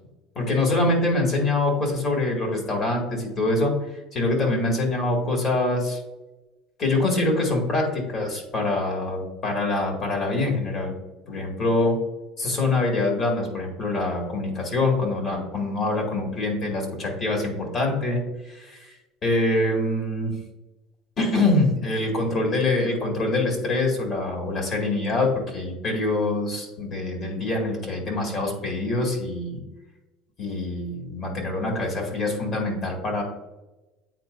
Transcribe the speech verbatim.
porque no solamente me ha enseñado cosas sobre los restaurantes y todo eso, sino que también me ha enseñado cosas que yo considero que son prácticas para, para la, para la vida en general. Por ejemplo, esas son habilidades blandas, por ejemplo, la comunicación, cuando, la- cuando uno habla con un cliente, la escucha activa es importante. Em, el control del, el control del estrés o la, o la serenidad, porque hay periodos de- del día en el que hay demasiados pedidos y, y mantener una cabeza fría es fundamental